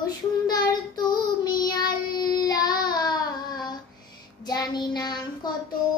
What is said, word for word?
সুন্দর তুমি আল্লাহ, জানি না কত